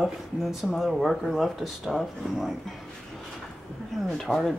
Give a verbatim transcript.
And then some other worker left us stuff, and I'm like, freaking retarded.